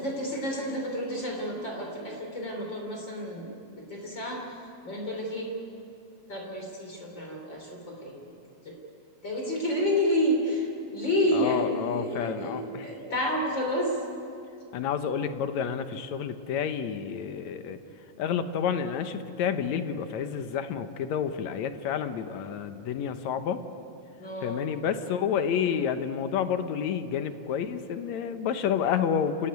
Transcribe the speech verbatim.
تفتكر كده ما تردش على المنطقة في الآخر كده لما تقعد مثلا بالتلت ساعة بعدين تقول لك إيه طب ميرسي شكرا أبقى أشوفك إيه طب أنتِ بتكلميني ليه؟ ليه اه يعني؟ اه فعلا اه تعب خلاص انا عاوز اقول لك برضه، يعني انا في الشغل بتاعي آه، اغلب طبعا ان انا الشفت بتاعي بالليل بيبقى في عز الزحمه وكده، وفي الاعياد فعلا بيبقى الدنيا صعبه اه فاهماني. بس هو ايه يعني الموضوع برضه ليه جانب كويس، ان بشرب قهوه وكل